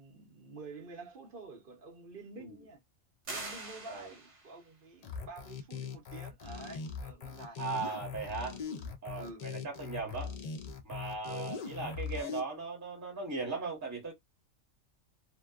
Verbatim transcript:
mười đến mười lăm phút thôi, còn ông Liên Minh nha, Liên Minh Mobile của ông Mỹ ba mươi phút đến một tiếng đấy. À vậy hả? Ờ, ừ. Vậy là chắc tôi nhầm đó. Mà ý là cái game đó nó nó nó, nó nghiền lắm không? Tại vì tôi